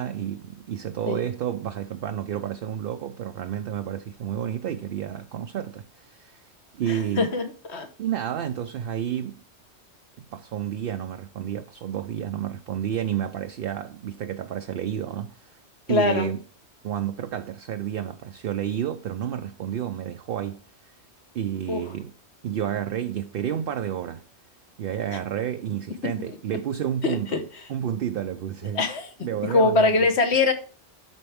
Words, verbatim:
y hice todo Sí. esto, vas a disculpar, no quiero parecer un loco, pero realmente me pareciste muy bonita y quería conocerte. Y, y nada, entonces ahí pasó un día, no me respondía, pasó dos días, no me respondía, ni me aparecía, viste que te aparece leído, ¿no? Claro. Y cuando creo que al tercer día me apareció leído, pero no me respondió, me dejó ahí. Uf. Y, y yo agarré y esperé un par de horas. Y ahí agarré insistente, le puse un punto, un puntito le puse, Como devolvémosle para el que le punto. saliera.